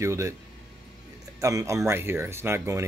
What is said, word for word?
Shield it. I'm, I'm right here. It's not going